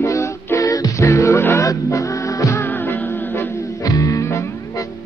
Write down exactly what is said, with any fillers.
Look into her mind.